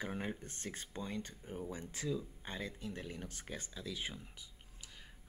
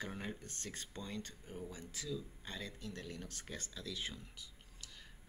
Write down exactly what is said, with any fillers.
kernel six point twelve added in the Linux guest additions.